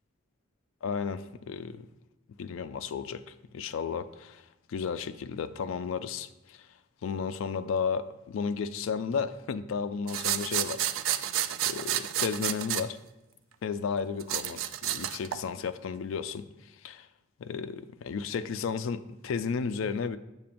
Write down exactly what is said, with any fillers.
Aynen. Ee, bilmiyorum nasıl olacak. İnşallah güzel şekilde tamamlarız. Bundan sonra daha bunu geçsem de daha bundan sonra şey var. Ee, tez dönemi var. Tez de ayrı bir konu. Yüksek lisans yaptım biliyorsun. Ee, yüksek lisansın tezinin üzerine bir